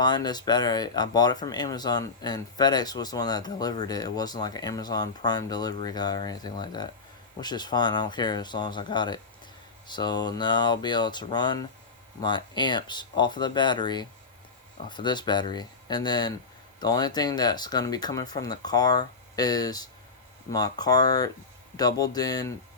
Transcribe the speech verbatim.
find this battery. I bought it from Amazon, and FedEx was the one that delivered it. It wasn't like an Amazon Prime delivery guy or anything like that, which is fine. I don't care as long as I got it. So now I'll be able to run my amps off of the battery, off of this battery, and then the only thing that's going to be coming from the car is my car doubled in